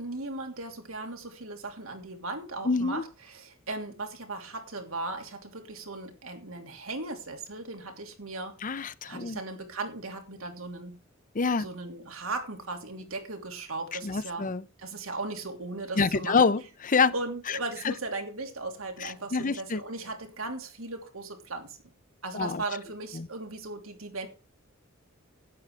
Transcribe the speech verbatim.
niemand, der so gerne so viele Sachen an die Wand auch Mhm. macht. Ähm, was ich aber hatte, war, ich hatte wirklich so 'n äh, 'nen Hängesessel, den hatte ich mir Ach, hatte ich toll. dann 'nen Bekannten, der hat mir dann so 'nen Ja. so 'nen Haken quasi in die Decke geschraubt. Das ist ja Klasse. das ist ja auch nicht so ohne, Ja, das zu machen. genau. Ja. Und weil das muss ja dein Gewicht aushalten, einfach Ja, so 'n Sessel. richtig. Und ich hatte ganz viele große Pflanzen. Also, das Oh, war dann für mich schön. irgendwie so die die